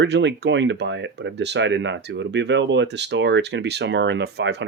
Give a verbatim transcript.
Originally going to buy it, but I've decided not to. It'll be available at the store. It's going to be somewhere in the five hundred